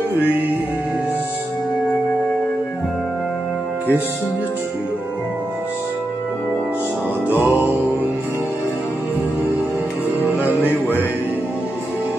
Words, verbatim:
Trees, kissing your trees, so don't let me wait.